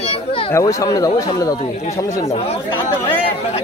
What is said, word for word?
হ্যাঁ ওই সামনে দাও, ওই সামনে দাও, তুমি তুমি সামনে চলে দাও।